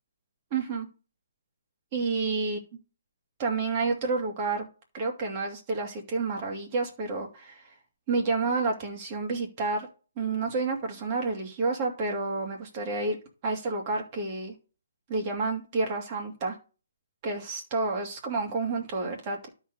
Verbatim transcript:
Ujú. Y también hay otro lugar, creo que no es de las siete maravillas, pero me llama la atención visitar. No soy una persona religiosa, pero me gustaría ir a este lugar que le llaman Tierra Santa, que esto es como un conjunto, ¿verdad?